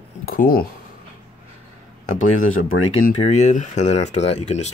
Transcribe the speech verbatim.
Cool. I believe there's a break-in period, and then after that you can just